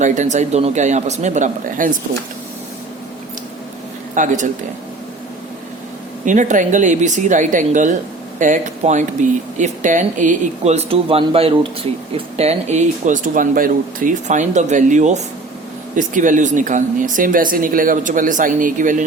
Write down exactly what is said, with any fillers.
Right hand side दोनों क्या है आपस में बराबर है, हेंस प्रूव्ड। आगे चलते हैं। इन a triangle ABC right angle at point B, if tan A equals to one by root three, if tan A equals to one by root three, find the value of, इसकी values निकालनी है। Same वैसे निकलेगा बच्चों, पहले sin A की value